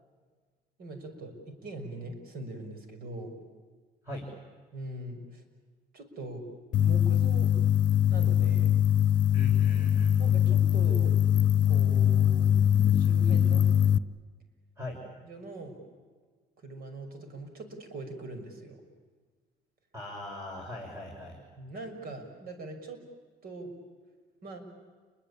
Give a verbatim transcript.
今ちょっと一軒家にね、住んでるんですけど、はい。うん、ちょっと木造なので、うんうんなんかちょっと、こう、周辺のはい。近所の車の音とかもちょっと聞こえてくるんですよ。ああ、はいはいはい。なんか、だからちょっと、まあ、